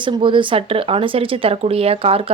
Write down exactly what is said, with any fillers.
பேசும்போது சற்று அனுசரித்து தரக்கூடிய கார்